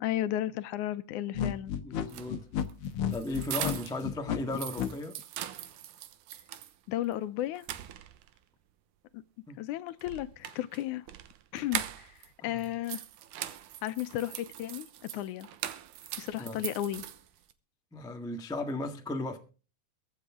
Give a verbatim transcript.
ايوه درجة الحرارة بتقل فعلا. مظبوط. طب ايه، في رأيك مش عايزة تروح أي دولة أوروبية؟ دولة أوروبية زي ما قلت لك تركيا. آه عارف نفسي اروح ايه تاني؟ ايطاليا. نفسي اروح اه. ايطاليا قوي. الشعب المصري كله بقى